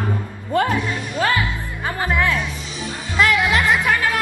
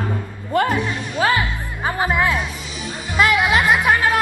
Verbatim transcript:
What? What? I want to ask. Hey, Alexa, turn it on.